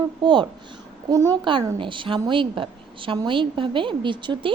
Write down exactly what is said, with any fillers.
পর কোনো কারণে সাময়িকভাবে সাময়িকভাবে বিচ্যুতি